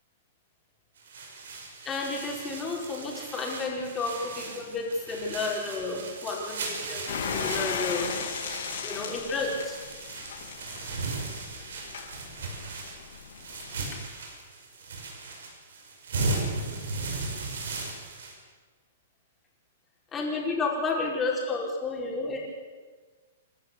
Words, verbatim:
And it is, you know, so much fun when you talk to people with similar uh, conversations and similar, uh, you know, interests. And when we talk about interest also, you know, it